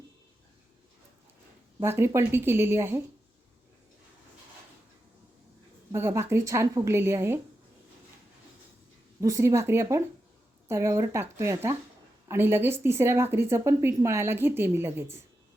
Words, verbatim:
भाकरी पलटी केलेली आहे. बघा भाकरी छान फुगलेली आहे. दुसरी भाकरी आपण तव्यावर टाकतोय आता आणि लगेच तिसऱ्या भाकरीचं पण पीठ मळायला घेते मी लगेच.